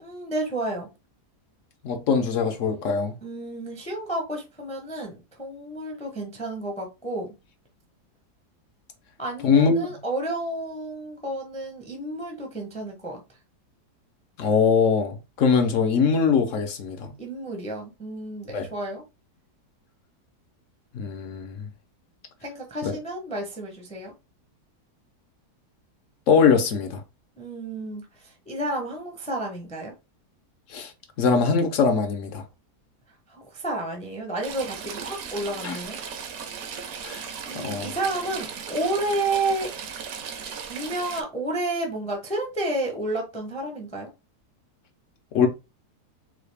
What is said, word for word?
음, 네, 좋아요. 어떤 주제가 좋을까요? 음, 쉬운 거 하고 싶으면은 동물도 괜찮은 것 같고, 동물? 아니면은 어려운 거는 인물도 괜찮을 것 같아요. 어, 그러면 저 인물로 가겠습니다. 인물이요? 음, 네, 네. 좋아요. 음, 네. 생각하시면 말씀해 주세요. 떠올렸습니다. 음, 이 사람 한국 사람인가요? 이 사람은 한국 사람 아닙니다. 한국 사람 아니에요? 난이도 갑자기 확 올라갔네요. 이 어, 사람은 올해 유명한, 올해 뭔가 트렌드에 올랐던 사람인가요? 올,